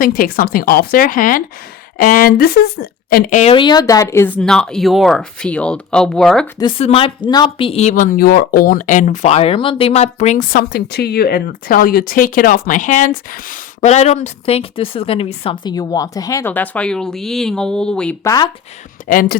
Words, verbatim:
take something off their hand. And this is an area that is not your field of work. This might not be even your own environment. They might bring something to you and tell you, take it off my hands. But I don't think this is going to be something you want to handle. That's why you're leaning all the way back. And to